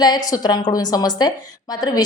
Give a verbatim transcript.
एक सूत्रांकडून समजते, मात्र